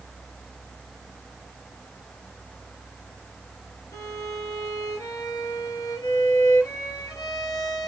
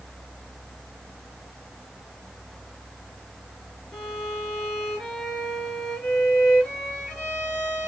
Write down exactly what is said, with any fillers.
(no speech)